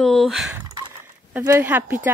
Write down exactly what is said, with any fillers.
So, a very happy time.